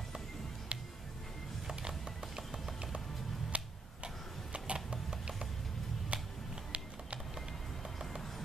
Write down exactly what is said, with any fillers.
(no speech)